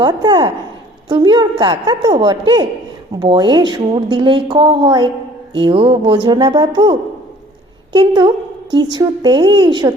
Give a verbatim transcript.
কথা, তুমি ওর কাকা তো বটে, বয়ে সুর দিলেই ক হয়, এও বোঝো না বাপু? কিন্তু কিছুতেই